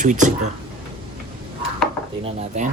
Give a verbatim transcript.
sweets ito. Tingnan natin.